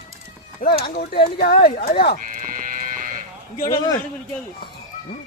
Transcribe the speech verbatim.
அங்க விட்டு எண்ணிக்கா அழகா இங்க விட நாலு மணிக்காது